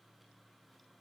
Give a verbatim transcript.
(no speech)